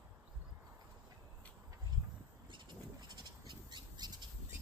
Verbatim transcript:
(no speech)